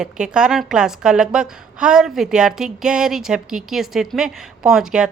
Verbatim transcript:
के कारण क्लास का लगभग हर विद्यार्थी गहरी झपकी की स्थिति में पहुंच गया था।